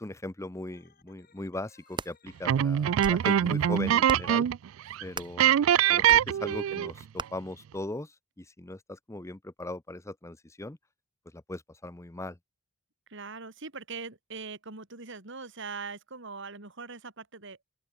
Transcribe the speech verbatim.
darte un ejemplo muy muy muy básico que aplica para la gente muy joven en general, pero pero creo que es algo que nos topamos todos, y si no estás como bien preparado para esa transición, pues la puedes pasar muy mal. Claro, sí, porque, eh, como tú dices, ¿no? O sea, es como a lo mejor esa parte de